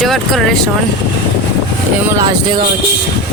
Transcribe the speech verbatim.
జగట్ కర్ రేషన్ ఏమో last day కావచ్చు.